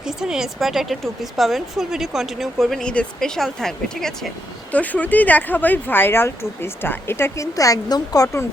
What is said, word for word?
Pakistani inspired একটা two piece পাবেন। Full video continue করবেন, ঈদ স্পেশাল থাকবে, ঠিক আছে। তো শুরুতেই দেখাবো এই ভাইরাল টু পিসটা। এটা কিন্তু একদম কটন